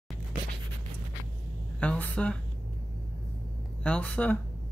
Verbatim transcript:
Elsa? Elsa?